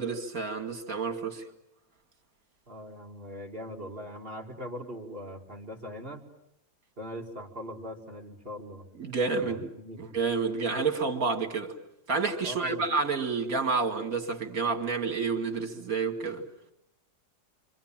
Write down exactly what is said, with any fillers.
بدرس هندسة عمارة في روسيا. اه يا عم جامد والله يا عم، انا على فكره برضو آه، في هندسه هنا. بس انا لسه هخلص بقى السنه دي ان شاء الله. جامد جامد جامد، هنفهم بعض كده. تعال نحكي شوية اه بقى عن الجامعة وهندسة. في الجامعة بنعمل ايه وبندرس ازاي وكده.